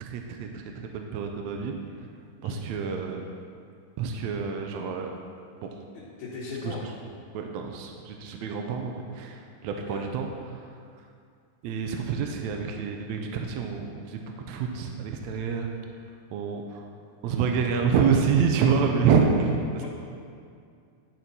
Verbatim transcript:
très très très très bonne période de ma vie. Parce que, parce que genre, euh, bon. T'étais chez toi? Ouais, non, j'étais chez mes grands-parents, la plupart du temps. Et ce qu'on faisait, c'est qu'avec les, les mecs du quartier, on, on faisait beaucoup de foot à l'extérieur. On, on se bagarrait un peu aussi, tu vois, mais